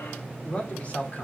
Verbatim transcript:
You have to be self-conscious.